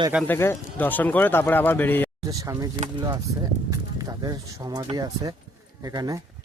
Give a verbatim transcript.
এখান থেকে দর্শন করে তারপরে আবার বেরিয়ে যাচ্ছে। স্বামীজিগুলো আছে, তাদের সমাধি আছে এখানে।